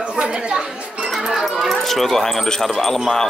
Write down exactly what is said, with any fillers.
Sleutelhanger dus hadden we allemaal